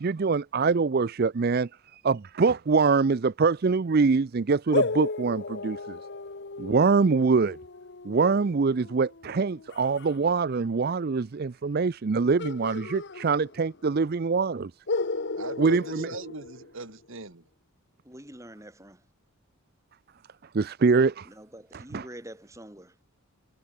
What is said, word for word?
You're doing idol worship, man. A bookworm is the person who reads, and guess what a bookworm produces? Wormwood. Wormwood is what taints all the water, and water is the information, the living waters. You're trying to taint the living waters with information. Where you learn that from? The Spirit. No, but you read that from somewhere.